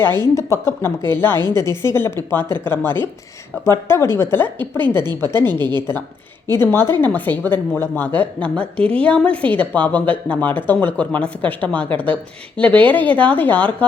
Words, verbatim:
ஐந்து பக்கம் நமக்கு எல்லாம் ஐந்து திசைகள் அப்படி பார்த்துருக்கிற மாதிரி வட்ட வடிவத்தில் இப்படி இந்த தீபத்தை நீங்கள் ஏற்றலாம். இது மாதிரி நம்ம செய்வதன் மூலமாக நம்ம தெரியாமல் செய்த பாவங்கள், நம்ம அடுத்தவங்களுக்கு ஒரு மனசு கஷ்டமாகிறது, இல்லை வேறு ஏதாவது யாருக்கா